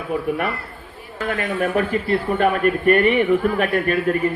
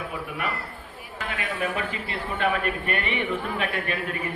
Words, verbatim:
కోరుతున్నాం. నేను మెంబర్షిప్ తీసుకుంటామని చెప్పి చేరి రుసుము కట్టే చేయడం జరిగింది.